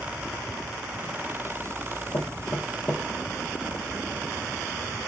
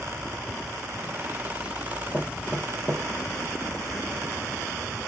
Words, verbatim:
(no speech)